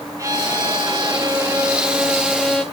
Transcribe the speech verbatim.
(no speech)